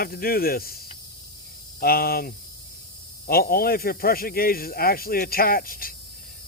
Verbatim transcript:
have to do this. Um, only if your pressure gauge is actually attached